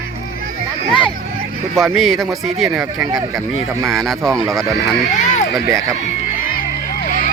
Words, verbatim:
ฟุตบอลมีทั้งหมดสี่ทีมนะครับแข่งกันกันมีธรรมาหน้าท้องแล้วก็ดอนหันบันแบกครับ